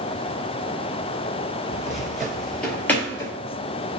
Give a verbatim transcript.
(no speech)